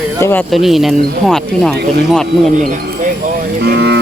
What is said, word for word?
แต่ว่าตัวนี้นั่นฮอดพี่น้องตัวนี้ฮอดหมื่นอยู่นะ